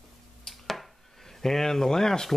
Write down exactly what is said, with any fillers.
And the last